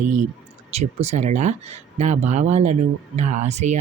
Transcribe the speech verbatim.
చెప్పు సరళ, నా భావాలను, నా ఆశయాలను